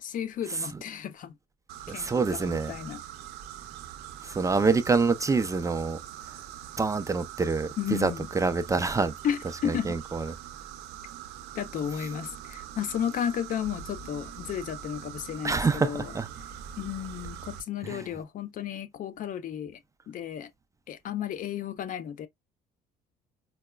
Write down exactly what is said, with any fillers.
シーフード乗ってれば健そう康ですね。みたいな。そのアメリカンのチーズのバーンって乗ってるピザと比べたら確かに健康ある。だと思います。まあ、その感覚はもうちょっとずれちゃってるのかもしれないですけど、うん、こっちの料理は本当に高カロリーでえあんまり栄養がないので